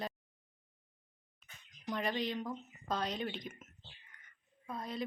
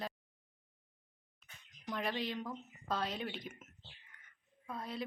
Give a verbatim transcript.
മഴ പെയ്യുമ്പം പായൽ പിടിക്കും. പായൽ